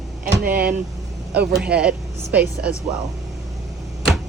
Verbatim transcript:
and then overhead space as well.